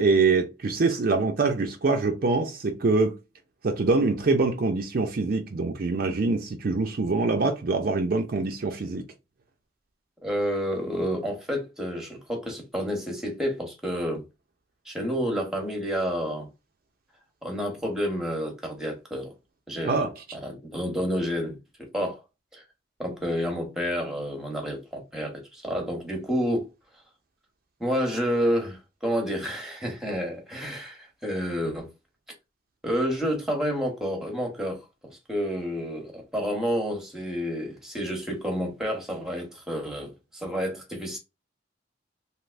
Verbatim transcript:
Et tu sais, l'avantage du squash, je pense, c'est que ça te donne une très bonne condition physique. Donc j'imagine, si tu joues souvent là-bas, tu dois avoir une bonne condition physique. Euh, en fait, je crois que c'est par nécessité parce que chez nous, la famille, il y a, on a un problème euh, cardiaque euh, j'ai- Ah, euh, dans, dans nos gènes, tu vois. Donc, euh, il y a mon père, euh, mon arrière-grand-père et tout ça. Donc, du coup, moi, je, comment dire, euh, euh, je travaille mon corps, mon cœur, parce que euh, apparemment, c'est, si je suis comme mon père, ça va être, euh, ça va être difficile.